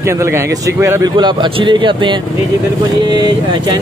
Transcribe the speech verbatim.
के अंदर लगाएंगे स्टिक वगैरह बिल्कुल आप अच्छी लेके आते हैं? जी जी बिल्कुल, ये